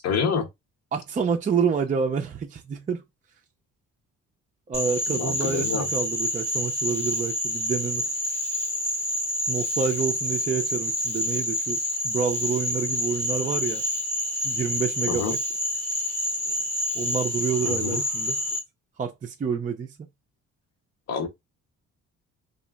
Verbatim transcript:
Öyle mi? Açsam açılır mı acaba, merak ediyorum. Aa, kadın dairesine kaldırdık. Açsam açılabilir belki. Bir denenir. Nostalji olsun diye şey açarım içinde. Neydi şu browser oyunları gibi oyunlar var ya. yirmi beş megabayt. Onlar duruyordur hala içinde. Hard diski ölmediyse. Al.